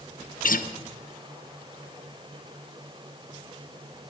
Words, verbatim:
(no speech)